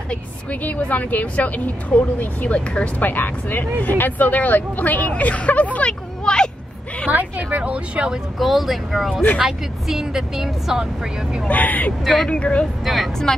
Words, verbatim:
Like Squiggy was on a game show and he totally he like cursed by accident, and so they were like playing. I was like, what? My favorite old show is Golden Girls. I could sing the theme song for you if you want. Golden Girls. Do it. This is my